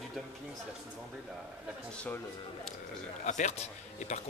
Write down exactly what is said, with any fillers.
du dumping, c'est-à-dire qu'ils vendaient la, la console euh, à perte, et par contre